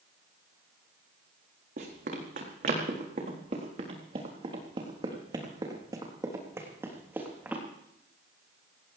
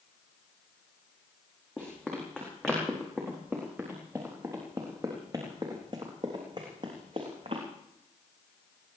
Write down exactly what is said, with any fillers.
(no speech)